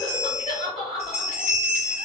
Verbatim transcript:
Oh, God.